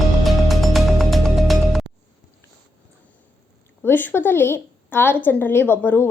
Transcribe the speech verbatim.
ವಿಶ್ವದಲ್ಲಿ ಆರು ಜನರಲ್ಲಿ ಒಬ್ಬರು